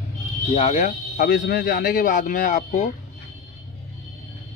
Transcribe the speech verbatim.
ये आ गया। अब इसमें जाने के बाद में आपको